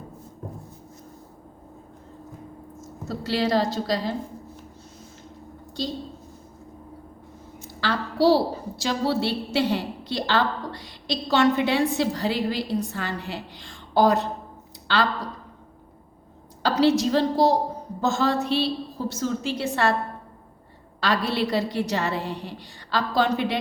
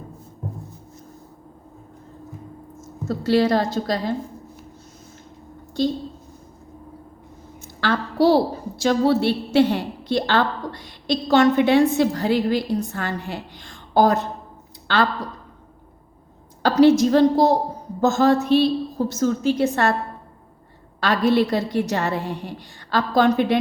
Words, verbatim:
तो क्लियर आ चुका है कि आपको जब वो देखते हैं कि आप एक कॉन्फिडेंस से भरे हुए इंसान हैं और आप अपने जीवन को बहुत ही खूबसूरती के साथ आगे लेकर के जा रहे हैं, आप कॉन्फिडेंट